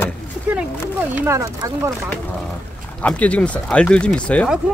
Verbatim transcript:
스키는 큰 거 이만 원, 작은 거는 만 원. 아, 암깨 지금 알들 좀 있어요? 아,